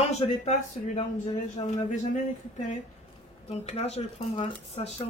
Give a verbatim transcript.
Non, je l'ai pas celui-là, on dirait, j'en avais jamais récupéré. Donc là, je vais prendre un sachet